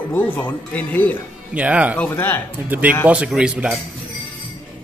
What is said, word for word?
Wolf on in here. Yeah. Over there. If the big uh, boss agrees with that.